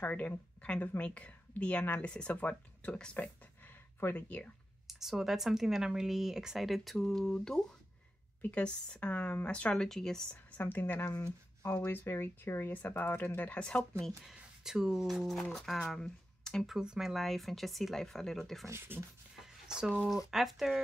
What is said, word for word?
chart and kind of make the analysis of what to expect for the year. So that's something that I'm really excited to do, because um, astrology is something that I'm always very curious about, and that has helped me to um, improve my life and just see life a little differently. So after